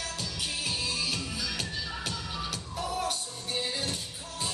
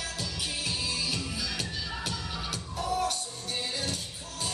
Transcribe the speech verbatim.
(no speech)